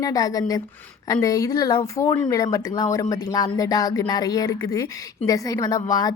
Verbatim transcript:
சின்ன டாக் அந்த அந்த இதுலலாம் ஃபோன் விளம்பரத்துக்குலாம் வரும் பார்த்திங்களா, அந்த டாக் நிறைய இருக்குது. இந்த சைடு வந்தால் வா